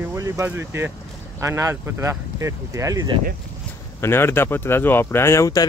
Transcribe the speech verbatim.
ઓલી બાજુ તે આ નાજ પતરા હેઠ સુધી હાલી જાય અને અડધા પતરા જો આપણે અહીંયા ઉતારી